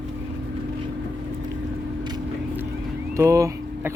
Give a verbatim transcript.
তো